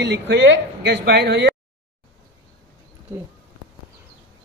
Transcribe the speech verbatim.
leak হয়ে gas বাইর হয়ে